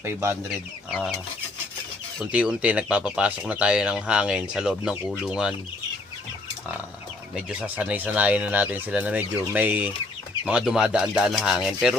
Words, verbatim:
five hundred. Ah, unti-unti nagpapapasok na tayo ng hangin sa loob ng kulungan. Ah, medyo sasanay-sanayin na natin sila na medyo may mga dumadaan-daan na hangin. Pero